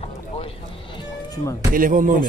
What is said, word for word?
Telefon номер.